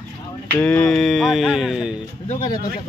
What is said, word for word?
Eh. Duduk aja